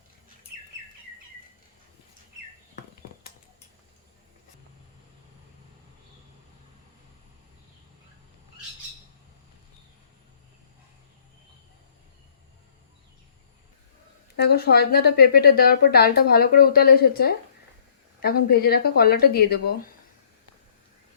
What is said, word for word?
দেখো সজনাটা পেঁপেটা দেওয়ার পর ডালটা ভালো করে উতাল এসেছে। এখন ভেজে রাখা কলাটা দিয়ে দেবো।